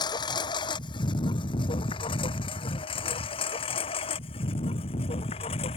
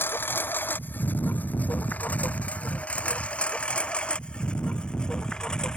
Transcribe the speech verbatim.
(no speech)